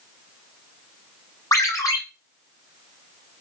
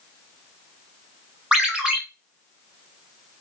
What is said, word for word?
(no speech)